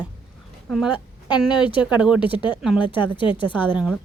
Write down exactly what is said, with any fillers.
നമ്മൾ എണ്ണ ഒഴിച്ച് കടുക് പൊട്ടിച്ചിട്ട് നമ്മൾ ചതച്ച് വെച്ച സാധനങ്ങളും